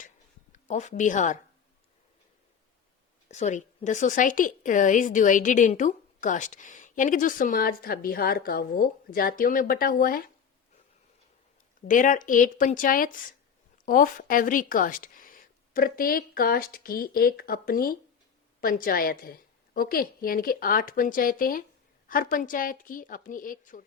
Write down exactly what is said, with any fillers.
of Bihar. Sorry, the society uh, is divided into caste. यानी कि जो समाज था बिहार का वो जातियों में बटा हुआ है. There are eight panchayats of every caste. प्रत्येक कास्ट की एक अपनी पंचायत है. Okay okay? यानी कि आठ पंचायतें हैं, हर पंचायत की अपनी एक छोटी